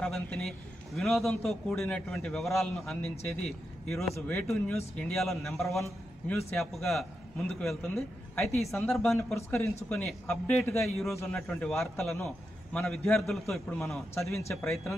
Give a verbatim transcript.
అవంతిని వినోదంతో కూడినటువంటి వివరాలను అందించేది ఈరోజు వేటు న్యూస్ ఇండియాలో నెంబర్ వన్ న్యూస్ యాప్గా ముందుకు వెళ్తుంది. అయితే ఈ సందర్భాన్ని పురస్కరించుకొని అప్డేట్గా ఈరోజు ఉన్నటువంటి వార్తలను మన విద్యార్థులతో ఇప్పుడు మనం చదివించే ప్రయత్నం